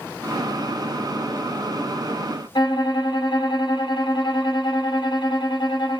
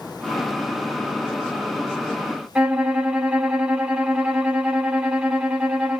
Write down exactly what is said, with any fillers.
(no speech)